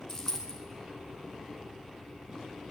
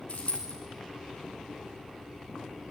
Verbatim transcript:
(no speech)